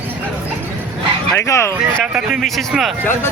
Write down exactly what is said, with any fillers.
Ay, ikaw, shoutout mo yung misis mo.